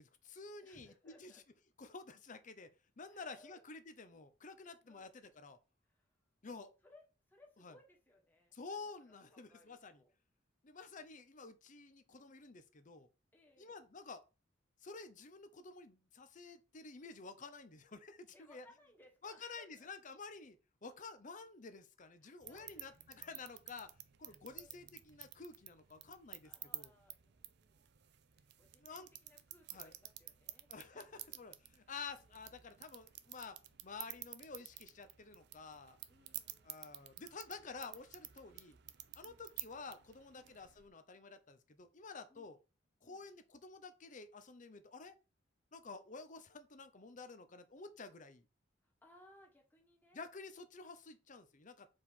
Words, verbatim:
普通に一日中子供たちだけで、なんなら日が暮れてても、暗くなってもやってたから、いやそれそれすはい。ごいですよね。そうなんです、まさに。で、まさに今うちに子供いるんですけど、ええ。今なんか、それ自分の子供にさせてるイメージ湧かないんですよね。自え、分や湧かないんです湧かか？ないんですよ。なんかあまりに、わかなんでですかね。自分親になったからなのか、このご時世的な空気なのかわかんないですけど、ああ、ご時なん世的な空気もはい。ありますよね。それ、ああ、あ、だから多分、まあ、周りの目を意識しちゃってるのか、うん。ああ、で、ただからおっしゃる通り、あの時は子供だけで遊ぶのは当たり前だったんですけど、今だうん。と公園で子供だけで遊んでみると、あれ、なんか親御さんとなんか問題あるのかなって思っちゃうぐらい、ああ、逆にね。逆にそっちの発想いっちゃうんですよ。なんか